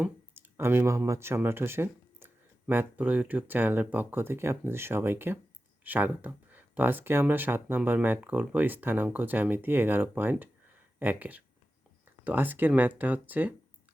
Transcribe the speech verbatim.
আমি মোহাম্মদ সম্রাট Hossain, math pro YouTube চ্যানেলের পক্ষ থেকে আপনাদের সবাইকে স্বাগত। তো আজকে আমরা সাত নম্বর ম্যাথ করব স্থানাঙ্ক জ্যামিতি এগারো পয়েন্ট একের। তো আজকের ম্যাথটা হচ্ছে